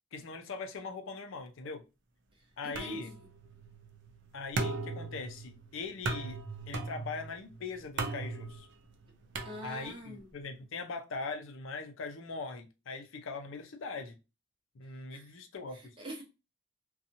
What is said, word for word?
Porque senão ele só vai ser uma roupa normal, entendeu? Aí, Entendi. aí o que acontece? Ele, ele trabalha na limpeza dos kaijus. Aí, Ah, por exemplo, tem a batalha e tudo mais, o kaiju morre. Aí ele fica lá no meio da cidade, no meio dos destroços.